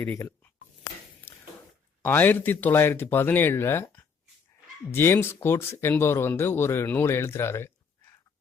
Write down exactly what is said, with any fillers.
செய்திகள். ஆயிரத்தி தொள்ளாயிரத்தி பதினேழில் ஜேம்ஸ் கோட்ஸ் என்பவர் வந்து ஒரு நூலை எழுதுகிறாரு.